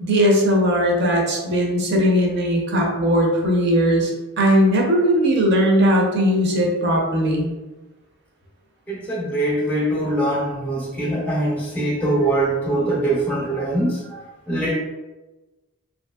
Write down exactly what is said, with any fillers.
D S L R that's been sitting in a cupboard for years. I never really learned how to use it properly. It's a great way to learn new skill and see the world through the different lens. Lit-